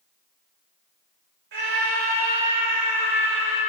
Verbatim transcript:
(no speech)